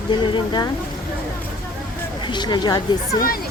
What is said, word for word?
caddelerinden Kışla Caddesi.